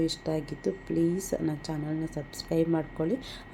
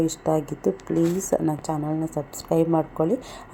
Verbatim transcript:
ಇಷ್ಟ ಆಗಿತ್ತು ಪ್ಲೀಸ್ ನನ್ನ ಚಾನಲ್ನ ಸಬ್ಸ್ಕ್ರೈಬ್ ಮಾಡ್ಕೊಳ್ಳಿ.